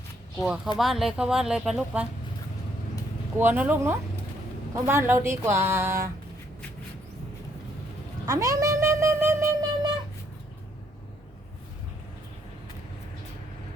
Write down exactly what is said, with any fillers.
กลัวเข้าบ้านเลยเข้าบ้านเลยไปลูกไปกลัวนะลูกเนาะเข้าบ้านเราดีกว่าอ่ะแม่แม่แม่แม่แม่แม่แม่